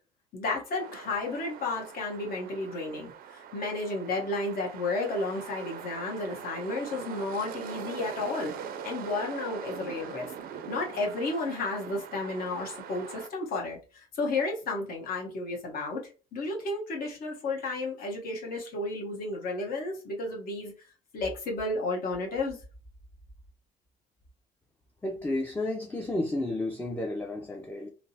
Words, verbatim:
That said, hybrid paths can be mentally draining. Managing deadlines at work alongside exams and assignments is not easy at all, and burnout is a real risk. Not everyone has the stamina or support system for it. So, here is something I'm curious about. Do you think traditional full time education is slowly losing relevance because of these flexible alternatives? Like traditional education isn't losing their relevance entirely.